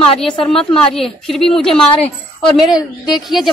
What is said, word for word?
मारिए सर, मत मारिए, फिर भी मुझे मारे। और मेरे देखिए जब